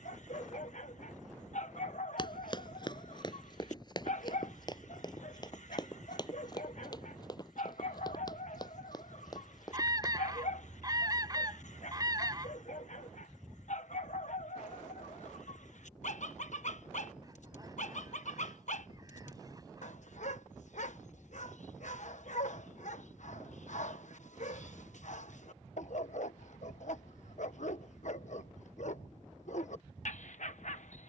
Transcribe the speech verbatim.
(no speech)